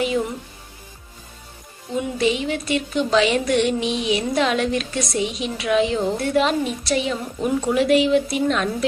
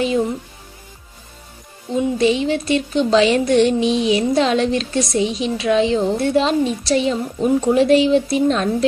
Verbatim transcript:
உன் தெய்வத்திற்கு பயந்து நீ எந்த அளவிற்கு செய்கின்றாயோ அதுதான் நிச்சயம் உன் குலதெய்வத்தின் அன்பை